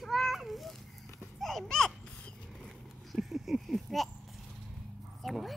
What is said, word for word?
Say bet. Bet. Say what?